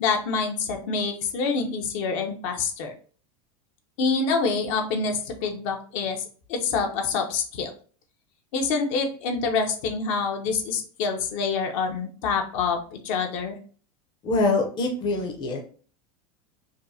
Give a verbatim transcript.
That mindset makes learning easier and faster. In a way, openness to feedback is itself a soft skill. Isn't it interesting how these skills layer on top of each other? Well, it really is.